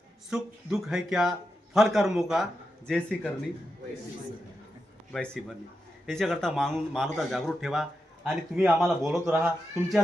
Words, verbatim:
सुख दुख है क्या फल कर्मों का, जैसी करनी वैसी भरणी। याच्याकरता मानू मानवता जागृत ठेवा आणि तुम्ही आम्हाला बोलत राहा। तुमच्या